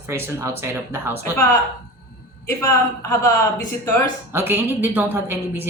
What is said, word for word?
person outside of the house. If uh, if um have uh, visitors. Okay, and if they don't have any visitors.